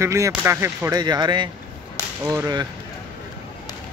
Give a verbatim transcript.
पटाखे फोड़े जा रहे हैं और